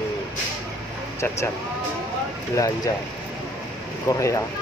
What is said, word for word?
jajan belanja Korea.